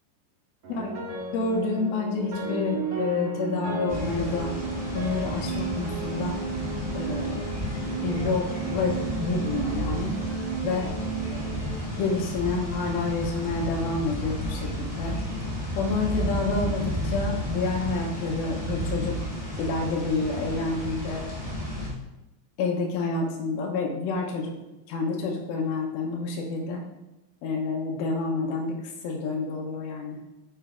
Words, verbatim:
Yani, gördüğüm bence hiçbir, eee, tedavi yolunda bunları aşma konusunda, eee, bir yolla yürümüyor yani ve gelişine, hâlâ yaşamaya devam ediyor bu şekilde. Onlar tedavi olmadıkça diğer hayatları ve çocuk ileride büyüyor, evlendiğinde evdeki hayatında ve diğer çocuk kendi çocukların hayatlarında bu şekilde, eee, devam eden bir kısır döngü oluyor yani.